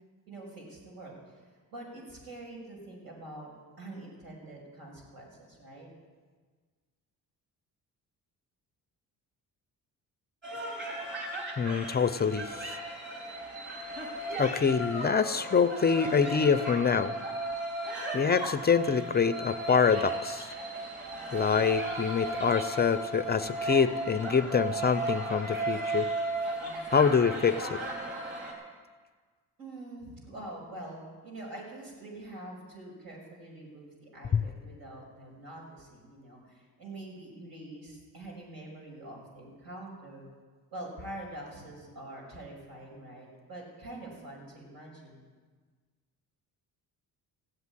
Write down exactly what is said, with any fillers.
you know, fix the world. But it's scary to think about unintended consequences, right? Mm, totally. Okay, last roleplay idea for now. We accidentally create a paradox. Like we meet ourselves as a kid and give them something from the future. How do we fix it? Mm, well, well, you know, I guess we'd have to carefully remove the item without them noticing, you know, and maybe erase any memory of the encounter. Well, paradoxes are terrifying, right? But kind of fun to imagine.